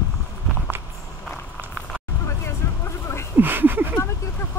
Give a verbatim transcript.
Mamy tylko